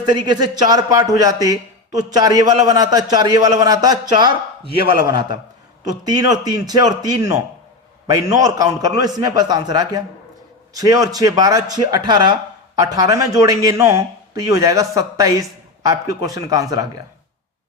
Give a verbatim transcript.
इस तरीके से चार पार्ट हो जाते तो चार ये वाला बनाता, चार ये वाला बनाता, चार ये वाला बनाता। तो तीन और तीन छह और तीन नौ, भाई नौ और काउंट कर लो, इसमें बस आंसर आ गया। छह और छह बारह, छह अठारह, अठारह में जोड़ेंगे नौ तो ये हो जाएगा सत्ताईस। आपके क्वेश्चन का आंसर आ गया।